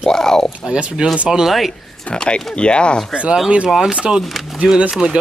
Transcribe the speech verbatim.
Wow. I guess we're doing this all tonight. I, yeah. So that means while I'm still doing this on the go.